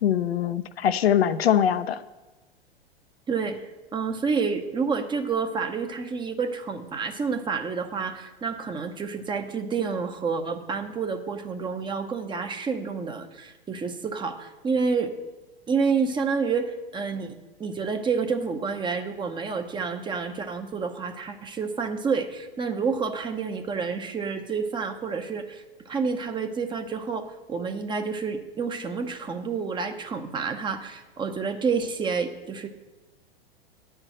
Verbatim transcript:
嗯，还是蛮重要的。对，嗯，所以如果这个法律它是一个惩罚性的法律的话，那可能就是在制定和颁布的过程中要更加慎重的，就是思考，因为因为相当于，嗯，你你觉得这个政府官员如果没有这样这样这样做的话，他是犯罪，那如何判定一个人是罪犯，或者是判定他为罪犯之后，我们应该就是用什么程度来惩罚他？我觉得这些就是。